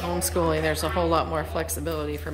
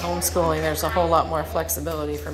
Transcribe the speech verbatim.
homeschooling, there's a whole lot more flexibility for